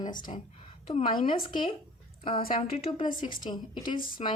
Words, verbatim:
minus ten. तो minus के uh, seventy-two plus sixteen, it is minus